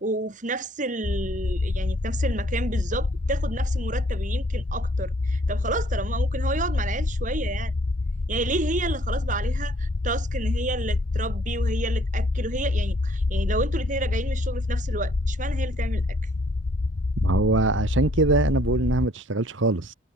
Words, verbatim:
وفي نفس ال... يعني في نفس المكان بالظبط، بتاخد نفس المرتب يمكن اكتر. طب خلاص، طالما ممكن هو يقعد مع العيال شويه يعني. يعني ليه هي اللي خلاص بقى عليها تاسك ان هي اللي تربي وهي اللي تاكل وهي يعني يعني لو انتوا الاتنين راجعين من الشغل في نفس الوقت، اشمعنى هي اللي تعمل الاكل؟ ما هو عشان كده انا بقول انها ما تشتغلش خالص.